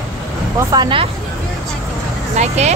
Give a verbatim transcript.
Was fun, huh? Like it?